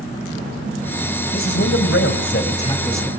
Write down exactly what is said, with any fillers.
Missus William Rail said the tap was